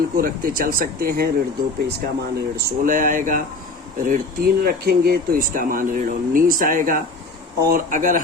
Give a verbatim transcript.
को रखते चल सकते हैं। ऋण दो पे इसका मान ऋण सोलह आएगा। ऋण तीन रखेंगे तो इसका मान ऋण उन्नीस आएगा। और अगर